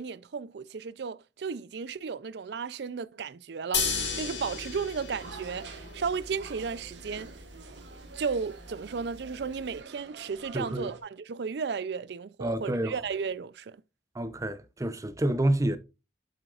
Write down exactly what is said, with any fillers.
点痛苦，其实就就已经是有那种拉伸的感觉了，就是保持住那个感觉，稍微坚持一段时间，就怎么说呢？就是说你每天持续这样做的话，你就是会越来越灵活，或者是越来越柔顺。OK，就是这个东西